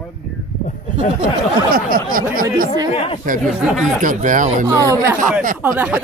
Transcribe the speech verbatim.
What did you say? He's got Val in there. Oh, Val. Oh, Val.